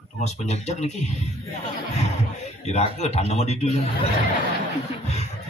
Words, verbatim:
Mas penyakit niki. Kira ke tanam di dunia.